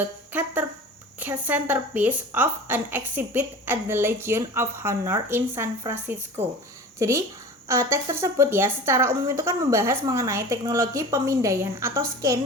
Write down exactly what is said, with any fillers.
centerpiece of an exhibit at the Legion of Honor in San Francisco. Jadi uh, teks tersebut ya secara umum itu kan membahas mengenai teknologi pemindaian atau scan